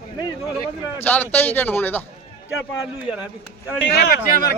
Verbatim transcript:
ਨਹੀਂ ਦੋ ਸੌ ਬੰਦ ਚੱਲ ਤੇਈ ਦਿਨ ਹੁਣ ਇਹਦਾ ਚੱਲ ਪਾਲ ਲੂ ਯਾਰ ਹੈ ਵੀ ਚੱਲ ਬੱਚਿਆਂ ਵਰਗੇ